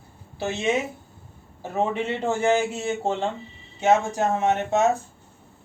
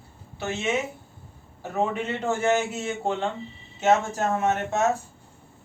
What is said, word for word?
तो ये रो डिलीट हो जाएगी, ये कॉलम, क्या बचा हमारे पास